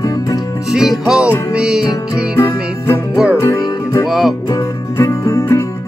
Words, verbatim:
She holds me and keeps me from worry and woe.